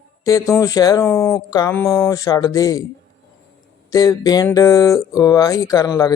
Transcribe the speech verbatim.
ਤੇ ਤੂੰ ਸ਼ਹਿਰੋਂ ਕੰਮ ਛੱਡ ਦੇ ਤੇ ਪਿੰਡ ਵਾਹੀ ਕਰਨ ਲੱਗ